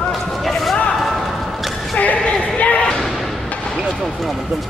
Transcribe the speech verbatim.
不要撞车，我们跟。